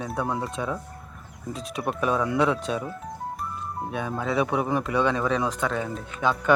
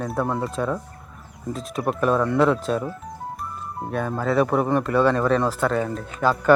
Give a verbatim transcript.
ఎంతమంది వచ్చారో, ఇంటి చుట్టుపక్కల వారు అందరూ వచ్చారు. మర్యాదపూర్వకంగా పిలవగానే ఎవరైనా వస్తారు కదండి. అక్క